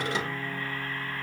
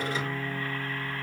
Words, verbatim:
(no speech)